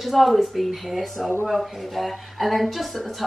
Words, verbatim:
which has always been here, so we're okay there. And then just at the top